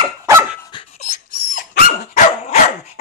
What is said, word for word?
(no speech)